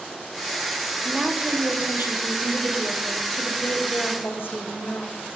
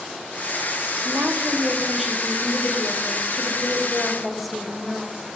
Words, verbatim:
And now turn your attention from the individual heart to the great world that is within your own.